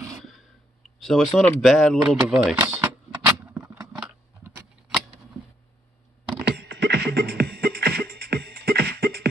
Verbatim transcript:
So it's not a bad little device.